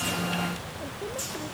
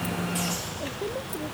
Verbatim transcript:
(no speech)